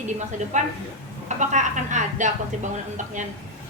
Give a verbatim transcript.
di masa depan apakah akan ada konsep bangunan untaknya